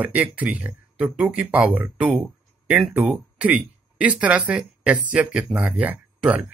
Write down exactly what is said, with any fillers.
और एक थ्री है, तो टू की पावर टू इंटू थ्री। इस तरह से एच सी एफ कितना आ गया, ट्वेल्व।